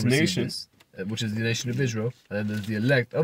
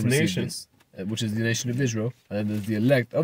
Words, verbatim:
nation, which is the nation of Israel, and then there's the elect of